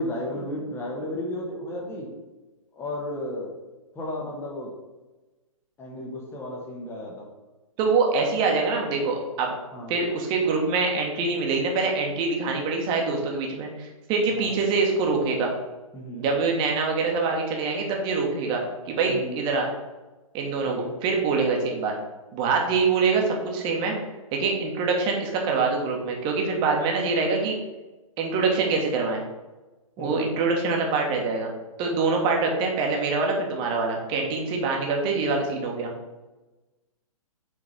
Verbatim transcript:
Driver भी ड्राइवरी भी हो, हो जाती। और थोड़ा मतलब एंग्री गुस्से वाला सीन भी आ जाता। तो वो ऐसे ही आ जाएगा ना देखो। अब हाँ। फिर उसके ग्रुप में एंट्री नहीं मिलेगी ना, पहले एंट्री दिखानी पड़ेगी सारे दोस्तों के बीच में। फिर ये हाँ। पीछे से इसको रोकेगा। हम्म। जब नैना वगैरह सब आगे चले जाएंगे तब ये रोकेगा कि भाई हम्म। इधर आ, इन दोनों को। फिर बोलेगा सेम बात। बात यही बोलेगा, सब कुछ सेम है, लेकिन इंट्रोडक्शन इसका करवा दो ग्रुप में, क्योंकि फिर बाद में ना ये रहेगा कि इंट्रोडक्शन कैसे करवाएं। वो हम्म। इंट्रोडक्शन वाला पार्ट रह जाएगा। तो दोनों पार्ट रखते हैं, पहले मेरा वाला फिर तुम्हारा वाला। कैंटीन से ही बाहर निकलते हैं, ये वाला सीन हो गया।